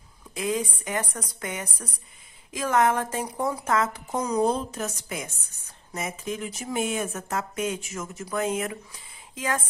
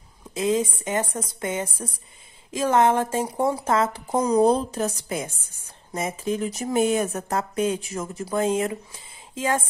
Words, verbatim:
esse, essas peças, e lá ela tem contato com outras peças, né? Trilho de mesa, tapete, jogo de banheiro, e as